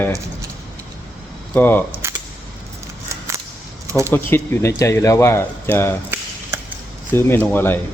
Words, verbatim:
ก็เขาก็คิดอยู่ในใจอยู่แล้วว่าจะซื้อเมนูอะไร